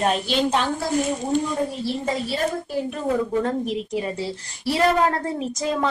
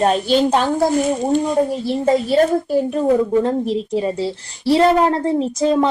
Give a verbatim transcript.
என் தங்கமே, உன்னுடைய இந்த இரவுக்கென்று ஒரு குணம் இருக்கிறது. இரவானது நிச்சயமாக